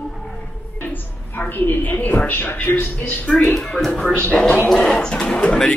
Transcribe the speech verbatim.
Parking in any of our structures is free for the first fifteen minutes.